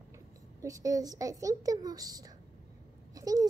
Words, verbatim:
which is, I think, the most, I think